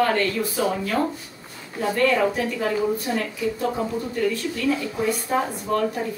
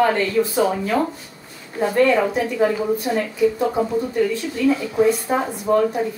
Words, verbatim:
Io sogno la vera autentica rivoluzione che tocca un po' tutte le discipline è questa svolta di